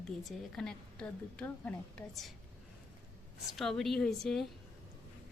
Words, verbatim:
দিয়েছে, এখানে একটা দুটো, ওখানে একটা আছে। স্ট্রবেরি হয়েছে,